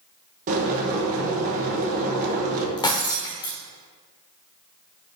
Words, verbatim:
(no speech)